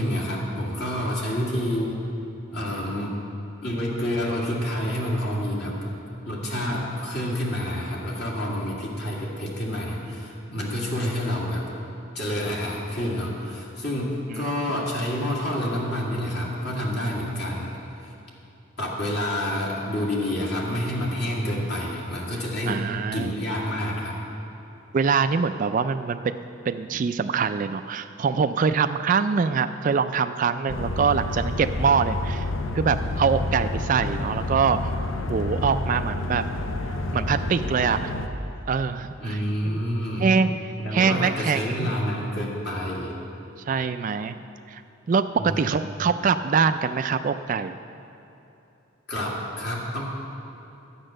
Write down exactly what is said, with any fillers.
เนี่ยครับผมก็ใช้วิธีเอ่อโรยเกลือโรยพริกไทยให้มันพอมีแบบรสชาติเพิ่มขึ้นมาครับแล้วก็พอมันมีพริกไทยเผ็ดๆขึ้นมามันก็ช่วยให้เราแบบเจริญอาหารขึ้นเนาะซึ่งก็ใช้หม้อทอดและน้ำมันนี่แหละครับก็ทำได้เหมือนกันปรับเวลาดูดีๆครับไม่ให้มันแห้งเกินไปมันก็จะได้อ่กินา ยากมากครับเวลานี่เหมือนแบบว่ามันมันเป็นเป็นคีย์สำคัญเลยเนาะของผมเคยทำครั้งหนึ่งฮะเคยลองทำครั้งหนึ่งแล้วก็หลังจากนั้นเก็บหม้อเลยคือแบบเอาอกไก่ไปใส่เนาะแล้วก็โหออกมาเหมือนแบบเหมือนพลาสติกเลยอ่ะเอออืมแห้งแล้วแห้งและจะแข็งใช้เวลานานเกินไปใช่ไหมแล้วปกติเขาเขากลับด้านกันไหมครับอกไก่กลับครับต้อง